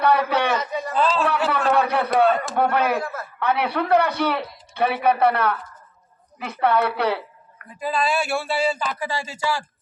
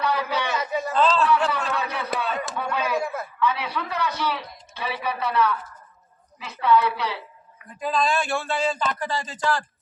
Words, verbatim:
आणि सुंदर अशी खेळी करताना दिसता येते. घेऊन जाईल, ताकद आहे त्याच्यात.